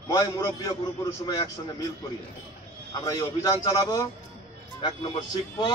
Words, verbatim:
মই মুরব্বী ও গুরুপুরুষ সময় একসঙ্গে মিল করিয়ে আমরা এই অভিযান চালাবো। এক নম্বর শিখবো।